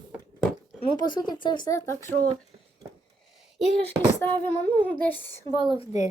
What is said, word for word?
Ну, по суті, це все. Так що іграшки ставимо, ну, десь балів десять.